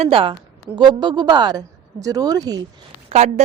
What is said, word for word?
ਦਾ ਗੁੱਬ ਗੁਬਾਰ ਜ਼ਰੂਰ ਹੀ ਕੱਢ